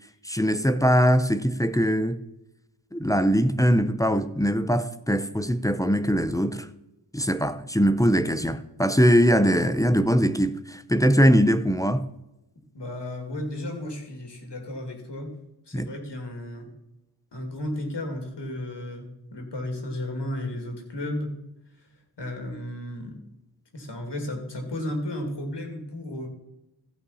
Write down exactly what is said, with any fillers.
Je ne sais pas ce qui fait que la Ligue un ne peut pas, ne peut pas perf- aussi performer que les autres. Je ne sais pas. Je me pose des questions. Parce qu'il y a des, il y a de bonnes équipes. Peut-être tu as une idée pour moi. Bah ouais, déjà, moi, je suis, je suis d'accord avec toi. C'est Mais vrai qu'il y a un, un grand écart entre euh, le Paris Saint-Germain et les autres clubs. Euh, et ça, en vrai, ça, ça pose un peu un problème pour,